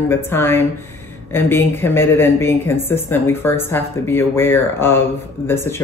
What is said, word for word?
The time and being committed and being consistent, we first have to be aware of the situation.